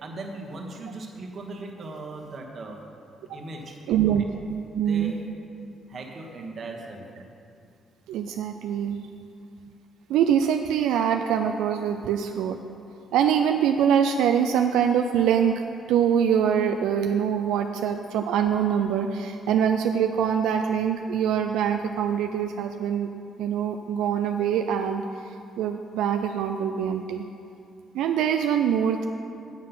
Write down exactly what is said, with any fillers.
and then once you just click on the link, uh, that uh, image, okay, Yes. they Mm, hack your entire cell phone. exactly. We recently had come across with this road, and even people are sharing some kind of link to your, uh, you know, WhatsApp from unknown number, and once you click on that link, your bank account details has been, you know, gone away, and your bank account will be empty. And there is one more